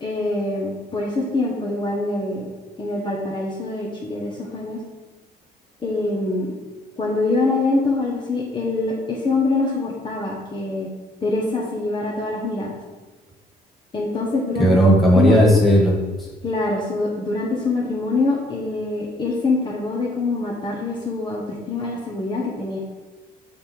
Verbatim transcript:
Eh, por esos tiempos, igual en el, en el Valparaíso de Chile de esos años, eh, cuando iban a eventos o algo así, el, ese hombre no soportaba que Teresa se llevara todas las miradas. Entonces, durante, qué bronca, moría de celos. Claro, su, durante su matrimonio, eh, él se encargó de como matarle su autoestima y la seguridad que tenía.